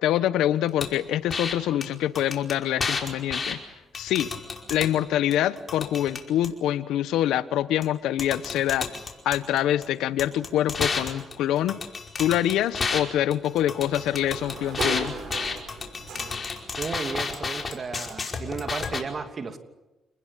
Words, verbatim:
Te hago otra pregunta porque esta es otra solución que podemos darle a este inconveniente. Si la inmortalidad por juventud o incluso la propia mortalidad se da a través de cambiar tu cuerpo con un clon, ¿tú lo harías o te daría un poco de cosa hacerle eso a un clon tuyo? Sí, y eso entra en una parte ya más filosófica.